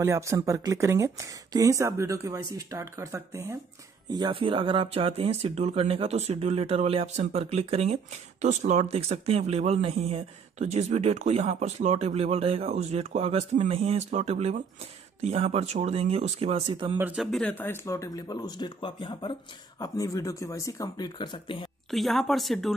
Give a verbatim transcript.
वाले ऑप्शन पर क्लिक करेंगे तो यहीं से आप वीडियो केवाईसी स्टार्ट कर सकते हैं। या फिर अगर आप चाहते हैं शेड्यूल करने का तो शेड्यूल लेटर वाले ऑप्शन पर क्लिक करेंगे तो स्लॉट देख सकते हैं अवेलेबल नहीं है। तो जिस भी डेट को यहाँ पर स्लॉट अवेलेबल रहेगा उस डेट को, अगस्त में नहीं है स्लॉट अवेलेबल तो यहाँ पर छोड़ देंगे। उसके बाद सितंबर जब भी रहता है स्लॉट अवेलेबल उस डेट को आप यहाँ पर अपनी वीडियो केवाईसी कंप्लीट कर सकते हैं। तो यहाँ पर शेड्यूल